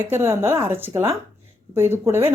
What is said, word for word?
அரைக்கிறதா இருந்தாலும் அரைச்சிக்கலாம். இப்போ இது கூடவே